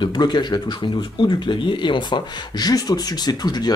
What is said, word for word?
de blocage de la touche Windows ou du clavier. Et enfin, juste au-dessus de ces touches de direction,